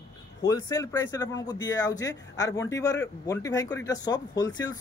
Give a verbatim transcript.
wholesale price आपको दिया आउचे are Bunty बार बंटी भाई इटा सब होलसेल